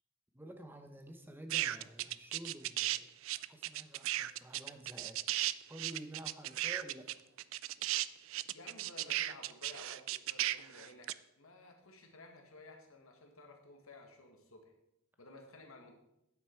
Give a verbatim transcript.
بقول لك يا محمد، انا لسه راجع من الشغل وحاسس ان انا عايز العب كوره بصراحه. الواحد زهقان. فاضي نلعب حاجه شويه ولا لا؟ يا عم بتلعب وتضيع وقت وتضيع يوم من عينك، ما تخش تريح لك شوية أحسن عشان تعرف تقوم فيها على الشغل الصبح بدل ما تتخانق مع المدير.